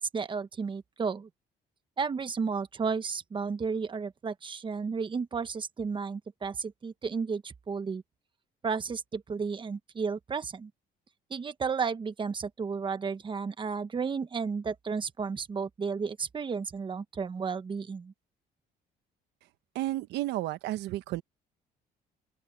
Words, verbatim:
It's the ultimate goal. Every small choice, boundary, or reflection reinforces the mind capacity to engage fully, process deeply, and feel present. Digital life becomes a tool rather than a drain, and that transforms both daily experience and long term well being. And you know what? As we